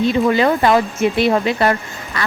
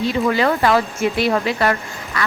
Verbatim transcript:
ভিড় হলেও তাও যেতেই হবে, কারণ